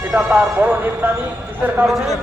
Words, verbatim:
এটা তার বড় নিম্নামি কিসের কারণে?